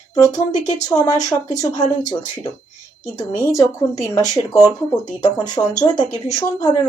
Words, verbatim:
প্রথম দিকে ছ মাস সবকিছু ভালোই চলছিল, কিন্তু মেয়ে যখন তিন মাসের গর্ভবতী তখন সঞ্জয় তাকে ভীষণভাবে